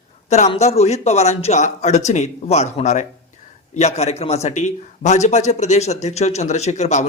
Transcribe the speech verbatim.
तर आमदार रोहित पवारांच्या अडचणीत वाढ होणार आहे। या कार्यक्रमासाठी भाजपाचे प्रदेश अध्यक्ष चंद्रशेखर बावनकुळे